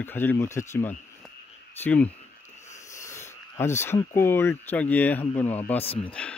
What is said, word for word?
가지를 못했지만 지금 아주 산골짜기에 한번 와봤습니다.